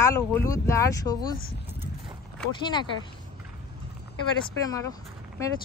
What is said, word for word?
লাল হলুদ লাল সবুজ কঠিন আকার। এবার স্প্রে মারো, মেরে